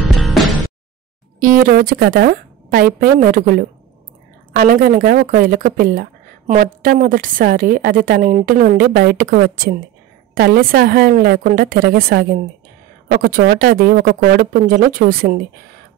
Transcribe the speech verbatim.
ఈ రోజు కథ పై పై మెరుగులు. అనగనగా ఒక ఎలుక పిల్ల. మొట్టమొదటిసారి అది తన ఇంటి నుండి బయటకు వచ్చింది. తల్లి సహాయం లేకుండా తిరగసాగింది. ఒక చోట అది ఒక కోడిపుంజను చూసింది.